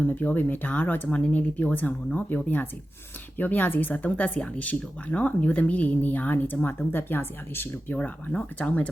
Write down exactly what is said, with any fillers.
မပြောပေမဲ့ဒါကတော့ကျွန်မနည်းနည်းလေးပြောချင်လို့เนาะပြောပြစီပြောပြစီဆိုတာသုံးသက်စရာလေးရှိလို့ပါเนาะအမျိုးသမီးတွေနေရာကနေကျွန်မသုံးသက်ပြစရာလေးရှိလို့ပြောတာပါเนาะအကြောင်းမဲ့